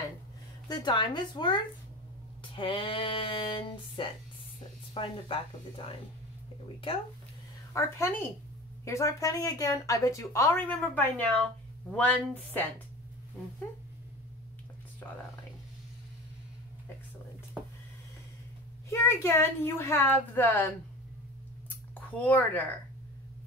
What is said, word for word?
The dime is worth ten cents. Let's find the back of the dime. Here we go. Our penny. Here's our penny again. I bet you all remember by now, one cent. Mm-hmm. Let's draw that line. Excellent. Here again, you have the quarter.